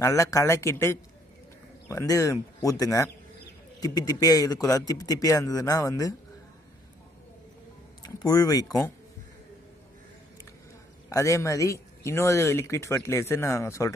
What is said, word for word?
நல்லா கலக்கிட்டு வந்து ஊற்றுங்க. திப்பி திப்பியாக இருக்கக்கூடாது. திப்பி திப்பியாக இருந்ததுன்னா வந்து புழு வைக்கும். அதே மாதிரி இன்னொரு லிக்விட் ஃபர்டிலைசர் நான் சொல்கிறேன்.